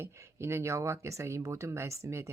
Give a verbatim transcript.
이는 여호와께서 이 모든 말씀에 대한